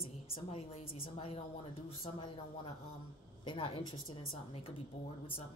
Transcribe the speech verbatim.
Somebody lazy, somebody don't want to do, somebody don't want to, um, they're not interested in something. They could be bored with something.